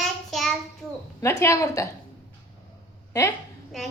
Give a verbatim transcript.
નથી આવડતા હે?